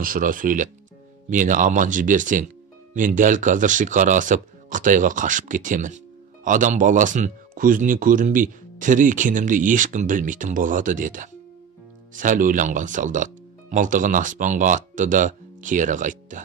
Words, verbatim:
тұншыра сөйлеп. Мені аман жіберсең, мен дәл қазір шекара асып Қытайға қашып кетемін. Адам баласын көзіне көрінбей тірі екенімді ешкім білмейтін болады деді. Сәл ойланған солдат мылтығын аспанға атты да кері қайтты.